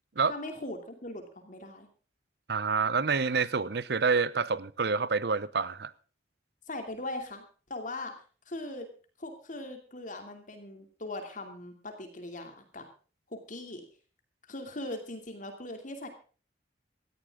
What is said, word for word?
แล้วถ้าไม่ขูดก็คือหลุดออกไม่ได้อ่าแล้วในในสูตรนี่คือได้ผสมเกลือเข้าไปด้วยหรือเปล่าฮะใส่ไปด้วยค่ะแต่ว่าคือคุกคือเกลือมันเป็นตัวทำปฏิกิริยากับคุกกี้คือคือจริงๆแล้วเกลือที่ใส่